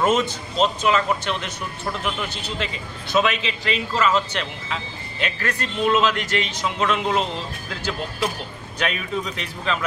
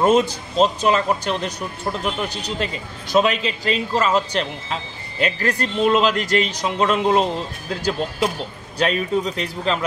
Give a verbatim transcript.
রোজ পথ চলা করছে ওদের ছোট ছোট শিশু থেকে সবাইকে ট্রেন করা হচ্ছে এবং অ্যাগ্রেসিভ মৌলবাদী যেই সংগঠনগুলো ওদের যে বক্তব্য যা ইউটিউবে ফেসবুকে আমরা